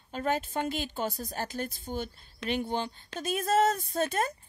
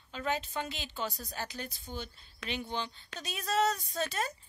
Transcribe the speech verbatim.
Alright, fungi, it causes athlete's foot, ringworm. So these are certain